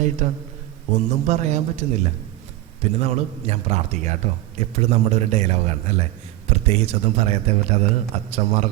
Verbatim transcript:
ആയിട്ടാണ് ഒന്നും പറയാൻ പറ്റുന്നില്ല. പിന്നെ നമ്മൾ ഞാൻ പ്രാർത്ഥിക്കാം കേട്ടോ, എപ്പോഴും നമ്മുടെ ഒരു ഡയലോഗാണ് അല്ലേ, പ്രത്യേകിച്ചൊന്നും പറയാത്ത പറ്റാതെ അച്ഛന്മാർ